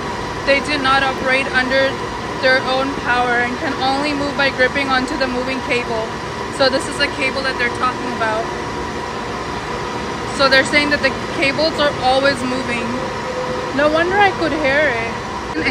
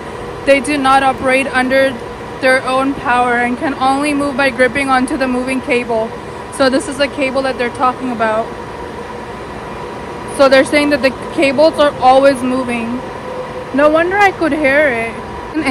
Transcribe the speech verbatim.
They do not operate under their own power and can only move by gripping onto the moving cable. So this is a cable that they're talking about. So they're saying that the cables are always moving. No wonder I could hear it.